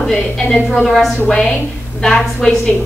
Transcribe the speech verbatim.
and then throw the rest away, that's wasting